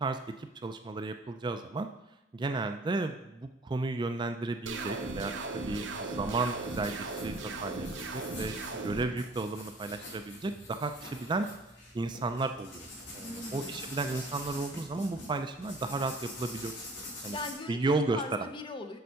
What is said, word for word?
tarz ekip çalışmaları yapılacağı zaman genelde bu konuyu yönlendirebilecek veya, işte, bir zaman çizelgesi tasarlayabilecek ve görev yük dağılımını paylaştırabilecek daha işi bilen insanlar oluyor. Eee, o işi bilen insanlar olduğu zaman bu paylaşımlar daha rahat yapılabiliyor. Hani, Yani, bir yol yönetim gösteren. tarzında biri oluyor